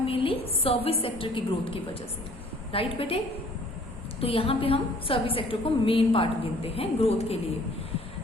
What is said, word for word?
Mainly service sector की growth की वजह से, राइट बेटे। तो यहाँ पे हम सर्विस सेक्टर को मेन पार्ट गिनते हैं ग्रोथ के लिए।